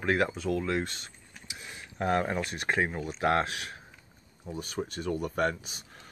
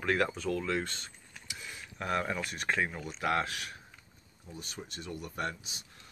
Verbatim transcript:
believe that was all loose. Uh, and obviously just cleaning all the dash, all the switches, all the vents.